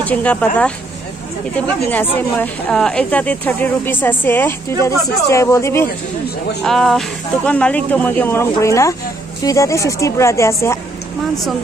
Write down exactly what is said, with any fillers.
चिंगा पता इते भी किना से म एक ताते thirty rupees ase दुईटा ते sixty ai बोली भी दुकान मालिक तो मगे मोरम करिना दुईटा ते fifty bra दे ase मान